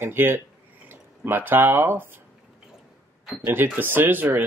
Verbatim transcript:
and hit my tie off, and hit the scissor and